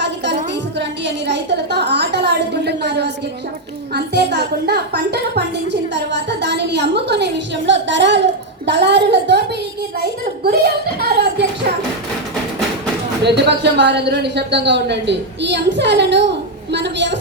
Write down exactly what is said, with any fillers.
కాగితాలు తీసుకురండి అని రైతులతో ఆటలాడుకుంటున్నారు అధ్యక్ష. అంతేకాకుండా పంటను పండించిన తర్వాత దానిని అమ్ముకునే విషయంలో దళాలు దళారుల దోపిడీకి రైతులు గురి అవుతున్నారు అధ్యక్ష. ప్రతిపక్షం వారందరూ నిశ్శబ్దంగా ఉండండి. ఈ అంశాలను మన